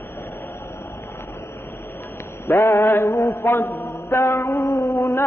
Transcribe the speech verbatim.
لا يصدعون